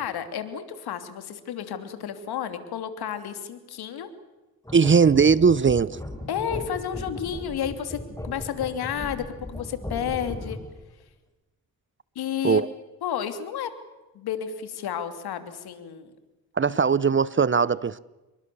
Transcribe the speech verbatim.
Cara, é muito fácil. Você simplesmente abre o seu telefone, colocar ali cinquinho. E render duzentos. É, e fazer um joguinho. E aí você começa a ganhar, daqui a pouco você perde. Pô, E, pô, isso não é beneficial, sabe? Assim, para a saúde emocional da pessoa.